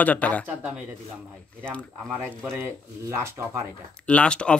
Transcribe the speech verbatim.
হাজার টাকা। বাচ্চার দামে এটা দিলাম ভাই, এটা আমার একবারে লাস্ট অফার, এটা লাস্ট অফার।